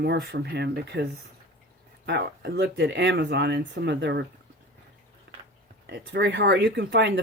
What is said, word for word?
more from him, because I looked at Amazon and some of the, it's very hard. You can find the